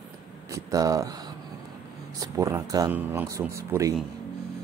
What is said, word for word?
kita sempurnakan langsung spring